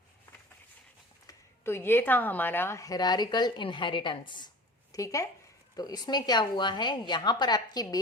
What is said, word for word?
तो ये था हमारा हायरार्किकल इनहेरिटेंस, ठीक है। तो इसमें क्या हुआ है, यहाँ पर आपकी